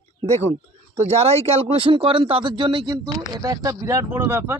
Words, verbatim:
দেখুন, তো যারা এই ক্যালকুলেশন করেন তাদের জন্যই কিন্তু এটা একটা বিরাট বড় ব্যাপার।